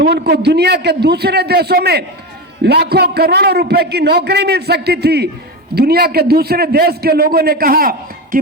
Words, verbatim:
उनको दुनिया के दूसरे देशों में लाखों करोड़ों रुपए की नौकरी मिल सकती थी। दुनिया के दूसरे देश के लोगों ने कहा कि